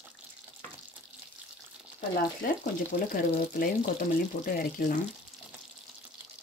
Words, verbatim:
இப்போ லாஸ்ட்டில் கொஞ்சம் போல் கருவேப்பிலையும் கொத்தமல்லியும் போட்டு இறக்கிடலாம்.